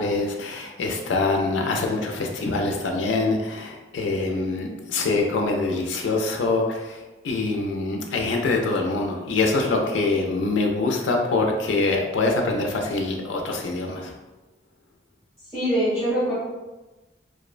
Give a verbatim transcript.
están, hacen muchos festivales también, eh, se come delicioso y hay gente de todo el mundo. Y eso es lo que me gusta porque puedes aprender fácil otros idiomas. Sí, de hecho lo